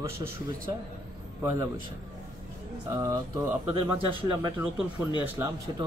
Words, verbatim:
অবশ্যই শুভেচ্ছা পয়লা বৈশাখ। তো আপনাদের মাঝে আসলে আমরা একটা নতুন ফোন নিয়ে আসলাম, সেটা